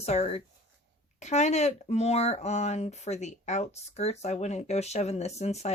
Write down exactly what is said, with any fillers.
are kind of more on for the outskirts. I wouldn't go shoving this inside